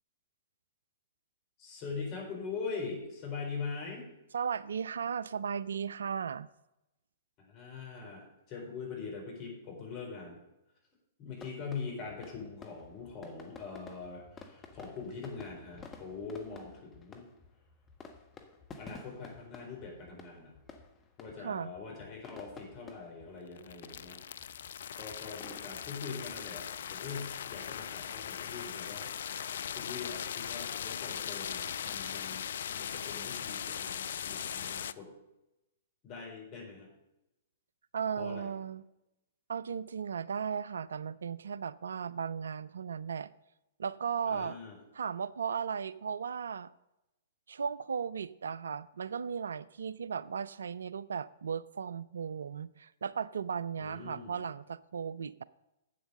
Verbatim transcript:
สวัสดีครับคุณอุ้ยสบายดีไหมสวัสดีค่ะสบายดีค่ะอ่าเจอคุณอุ้ยพอดีเลยเมื่อกี้ผมเพิ่งเลิกงานเมื่อกี้ก็มีการประชุมของของเอ่อของกลุ่มที่ทำงานฮะเขามองถึงอนาคตภายข้างหน้ารูปแบบการทำงานนะว่าจะค่ะว่าจะให้เข้าออฟฟิศเท่าไหร่อะไรยังไงอย่างเงี้ยก็ก็มีการพูดคุยกันนั่นแหละผมก็อยากจะมาถามความเห็นคุณอุ้ยเหมือนกันว่าคุณอุ้ยอะคิดว่าเรื่องการเงินมันมันมันจะเป็นวิธีการในอนาคตได้ได้ไหมครับเเพราะอะไร ออเอาจริงๆอะได้ค่ะแต่มันเป็นแค่แบบว่าบางงานเท่านั้นแหละแล้วก็อ่ถาามว่าเพราะอะไรเพราะว่าช่วงโควิดอะค่ะมันก็มีหลายที่ที่แบบว่าใช้ในรูปแบบ work from home แล้วปัจจุบันเนี้ยอืค่ะพมอหลังจากโควิด